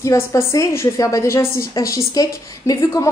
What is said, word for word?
Ce qui va se passer, je vais faire bah, déjà un cheesecake, mais vu comment